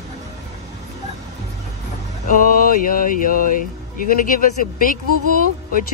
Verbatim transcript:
Oi, oi, oi. You're gonna give us a big woo-woo or just